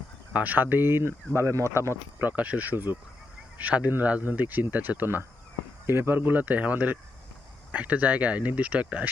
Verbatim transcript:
স্বাধীনভাবে মতামত প্রকাশের সুযোগ, স্বাধীন রাজনৈতিক চিন্তা চেতনা, এই ব্যাপারগুলোতে আমাদের একটা জায়গায় নির্দিষ্ট একটা